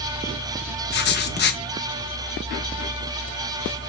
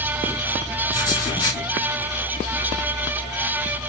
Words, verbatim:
(no speech)